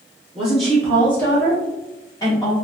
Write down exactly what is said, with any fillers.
Wasn't she Paul's daughter? And